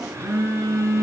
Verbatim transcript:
(no speech)